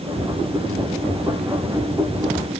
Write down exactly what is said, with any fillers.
(no speech)